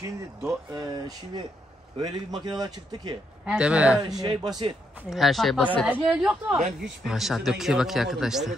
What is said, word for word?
Şimdi do, e, şimdi öyle bir makineler çıktı ki. Her Değil şey, mi? Her şey basit. Evet, her şey basit. Ben hiçbir Maşallah döküyor bak arkadaşlar.